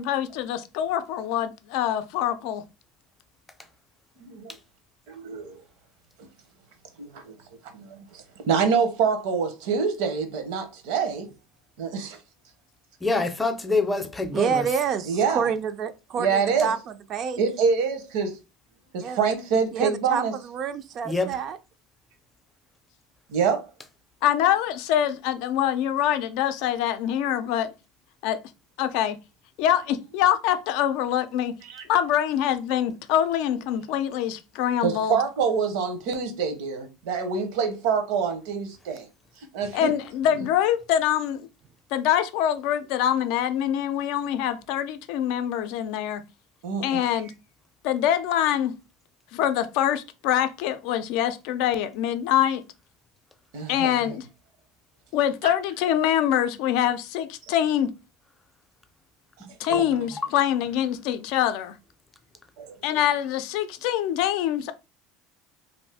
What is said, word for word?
posted a score for what, uh, Farkle. Now, I know Farkle was Tuesday, but not today. Yeah, I thought today was Peg Bonus. Yeah, it is. Yeah. According to the, according yeah, to the is. top of the page. It, it is, because yeah, Frank said yeah, Peg Bonus. Yeah, the top of the room says yep. that. Yep. I know it says, uh, well, you're right, it does say that in here, but, uh, okay. Y'all, y'all have to overlook me. My brain has been totally and completely scrambled. Because Farkle was on Tuesday, dear. That we played Farkle on Tuesday. And the group that I'm, the Dice World group that I'm an admin in, we only have thirty-two members in there. Mm-hmm. And the deadline for the first bracket was yesterday at midnight. Mm-hmm. And with thirty-two members, we have sixteen teams playing against each other. And out of the sixteen teams,